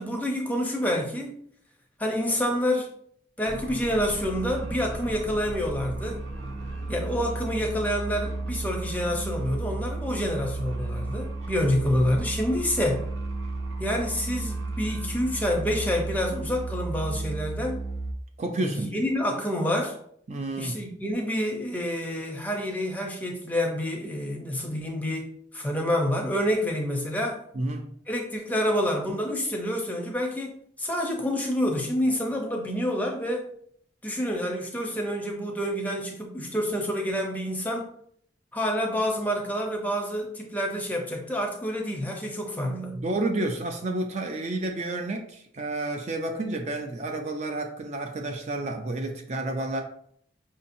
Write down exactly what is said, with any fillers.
buradaki konu şu belki, hani insanlar belki bir jenerasyonda bir akımı yakalayamıyorlardı. Yani o akımı yakalayanlar bir sonraki jenerasyon oluyordu. Onlar o jenerasyon oluyorlardı. Bir önceki oluyorlardı. Şimdi ise yani siz bir iki üç ay, beş ay biraz uzak kalın bazı şeylerden. Kopuyorsun. Yeni bir akım var. Hmm. İşte yeni bir e, her yeri, her şeyi etkileyen bir e, nasıl diyeyim bir fenomen var. Örnek vereyim mesela. Hmm. Elektrikli arabalar. Bundan üç sene, dört sene önce belki sadece konuşuluyordu. Şimdi insanlar buna biniyorlar ve düşünün yani üç dört sene önce bu döngüden çıkıp üç dört sene sonra gelen bir insan hala bazı markalar ve bazı tiplerde şey yapacaktı. Artık öyle değil. Her şey çok farklı. Doğru diyorsun. Aslında bu iyi de bir örnek. Ee, şeye bakınca ben arabalar hakkında arkadaşlarla bu elektrikli arabalar